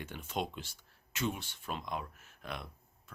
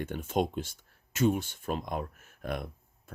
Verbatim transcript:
and focused tools from our uh,